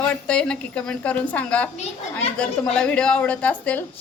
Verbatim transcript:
वाटतंय नक्की कमेंट करून सांगा. आणि जर तुम्हाला व्हिडिओ आवडत असेल